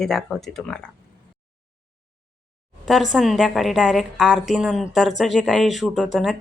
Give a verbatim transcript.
ते दाखवते तुम्हाला. तर संध्याकाळी डायरेक्ट आरतीनंतरचं जे काही शूट होतं ना